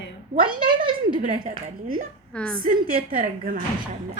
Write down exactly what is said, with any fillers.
ወላሂ ለዝም ብለሽ ታውቃለሽ እና ስንት የተረገመ አሻለ